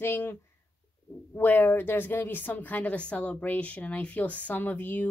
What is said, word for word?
thing where there's going to be some kind of a celebration, and I feel some of you